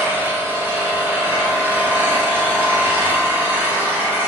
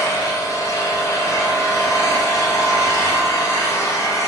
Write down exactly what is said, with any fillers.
(no speech)